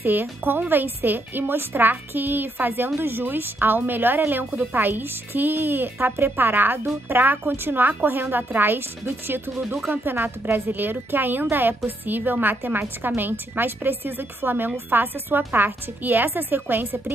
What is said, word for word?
convencer e mostrar que fazendo jus ao melhor elenco do país, que está preparado para continuar correndo atrás do título do Campeonato Brasileiro, que ainda é possível matematicamente, mas precisa que o Flamengo faça a sua parte. E essa sequência,